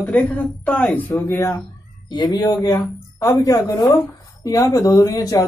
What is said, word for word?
त्रिक सत्ताईस हो गया, ये भी हो गया। अब क्या करो, यहाँ पे दो दूनी चार